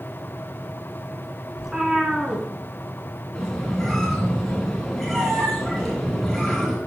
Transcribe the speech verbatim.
(no speech)